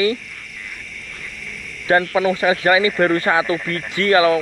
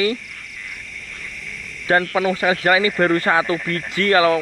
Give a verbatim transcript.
dan penuh sekali. Ini baru satu biji kalau